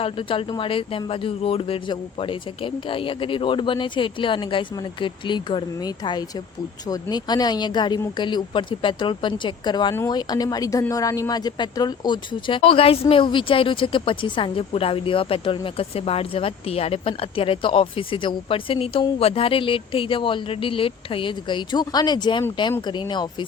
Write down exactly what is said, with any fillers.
ચાલતું ચાલતું મારે તેમ બાજુ રોડ વેર જવું પડે છે, કેમ કે અહીંયા આગળ રોડ બને છે એટલે. અને ગાઈસ મને કેટલી ગરમી થાય છે પૂછો જ નહીં. અને અહીંયા ગાડી મૂકેલી, ઉપરથી પેટ્રોલ પણ ચેક કરવાનું હોય, અને મારી ધનોરાનીમાં આજે પેટ્રોલ ઓછું છે. તો ગાઈસ મેં એવું વિચાર્યું છે કે પછી સાંજે પુરાવી દેવા પેટ્રોલ. મેં કશે બહાર જવા તૈયાર, પણ અત્યારે તો ઓફિસે જવું પડશે, નહીં તો હું વધારે લેટ થઈ જાવ. ઓલરેડી લેટ થઈ જ ગઈ છું. અને જેમ તેમ કરીને ઓફિસે